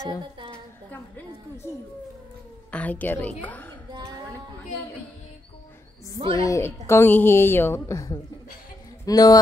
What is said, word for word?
Ay, qué rico. Sí, con hijillo. No.